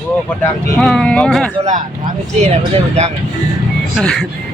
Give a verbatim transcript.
โอ้คนดังดีบอกโซล่าถามเอฟซีอะไรไม่ได้รู้จัก